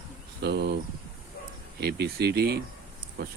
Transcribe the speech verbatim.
So A B C D